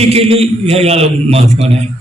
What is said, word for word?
केली ह्या महत्वाने आहे.